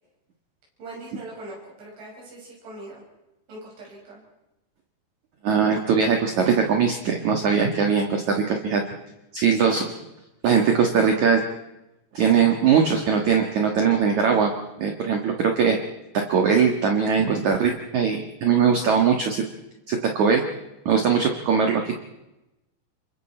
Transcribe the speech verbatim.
Wendy's no lo conozco, pero K F C sí he comido en Costa Rica. Ah, en tu viaje a Costa Rica comiste. No sabía que había en Costa Rica, fíjate. Sí, los, la gente de Costa Rica tiene muchos que no, tienen, que no tenemos en Nicaragua. Eh, por ejemplo, creo que Taco Bell también hay en Costa Rica y a mí me gustaba mucho ese, ese Taco Bell. Me gusta mucho comerlo aquí.